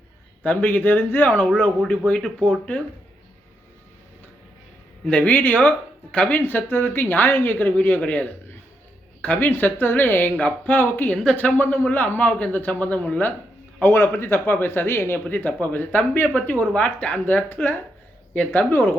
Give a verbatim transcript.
தம்பிக்கு தெரிஞ்சு அவனை உள்ளே கூட்டி போயிட்டு போட்டு இந்த வீடியோ கவின் செத்ததுக்கு நியாயம் கேட்குற வீடியோ கிடையாது. கவின் செத்ததில் எங்கள் அப்பாவுக்கு எந்த சம்மந்தமும் இல்லை, அம்மாவுக்கு எந்த சம்மந்தமும் இல்லை. அவங்கள பற்றி தப்பாக பேசாது, என்னையை பற்றி தப்பாக பேசாது. தம்பியை பற்றி ஒரு வார்த்தை அந்த இடத்துல என் தம்பி ஒரு